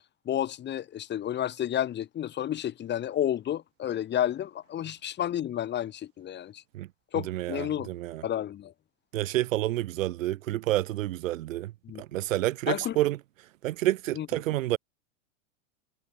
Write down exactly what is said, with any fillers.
Boğaziçi'nde, işte, üniversiteye gelmeyecektim de sonra bir şekilde, hani, oldu. Öyle geldim ama hiç pişman değilim ben de aynı şekilde yani. Hiç Hı, değil çok mi ya? memnunum Değil mi ya? kararımdan. Ya, şey falan da güzeldi, kulüp hayatı da güzeldi. Ben mesela Sen kürek kulüp sporun ben kürek t Hı hı. takımında